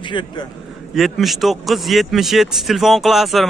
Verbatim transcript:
yetmiş dokuz yetmish yetti telefon qilasizlar.